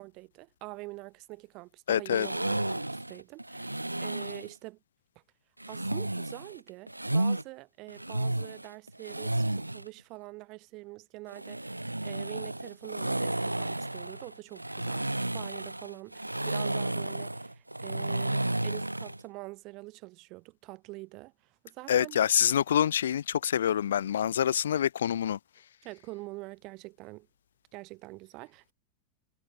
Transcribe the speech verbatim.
oradaydı. A V M'nin arkasındaki kampüs. Daha evet, yeni evet. olan kampüsteydim. Ee, işte aslında güzeldi. Bazı e, bazı derslerimiz, işte Polish falan derslerimiz genelde e, Veynek tarafında oluyordu. Eski kampüste oluyordu. O da çok güzel. Kütüphanede falan biraz daha böyle e, en üst katta manzaralı çalışıyorduk. Tatlıydı. Zaten evet ya sizin okulun şeyini çok seviyorum ben. Manzarasını ve konumunu. Evet, konum olarak gerçekten gerçekten güzel.